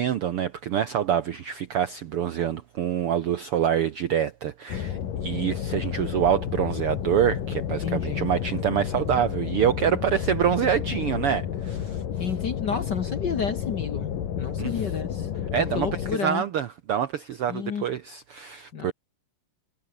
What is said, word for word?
entendam, né? Porque não é saudável a gente ficar se bronzeando com a luz solar direta. E se a gente usa o autobronzeador, que é basicamente Entendi. uma tinta mais saudável. E eu quero parecer bronzeadinho, né? Entendi. Nossa, não sabia dessa, amigo. Não sabia dessa. É, dá uma loucura, pesquisada. Né? Dá uma pesquisada hum. depois. Não.